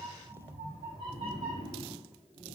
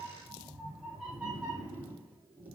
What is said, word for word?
(no speech)